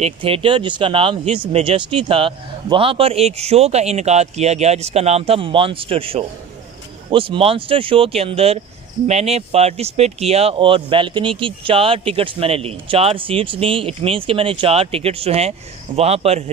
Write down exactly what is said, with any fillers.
एक थिएटर जिसका नाम हिज मेजेस्टी था, वहाँ पर एक शो का इनकाद किया गया जिसका नाम था मॉन्स्टर शो। उस मॉन्स्टर शो के अंदर मैंने पार्टिसिपेट किया और बैल्कनी की चार टिकट्स मैंने ली, चार सीट्स ली। इट मीन्स कि मैंने चार टिकट्स जो हैं वहाँ पर